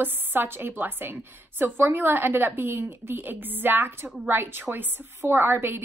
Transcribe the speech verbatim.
was such a blessing. So formula ended up being the exact right choice for our baby.